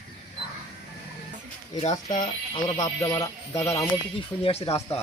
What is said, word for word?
এই রাস্তা আমরা বাপ দাদার আমল থেকেই শুনে আসছি রাস্তা